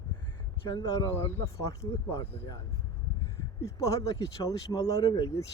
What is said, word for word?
kendi aralarında farklılık vardır yani. İlkbahardaki çalışmaları ve